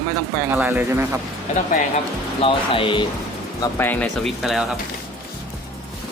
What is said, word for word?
ไม่ต้องแปลงอะไรเลยใช่ไหมครับไม่ต้องแปลงครับเราใส่เราแปลงในสวิตช์ไปแล้วครับ